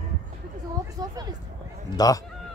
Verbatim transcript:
Ты позвала посла флорист? Да.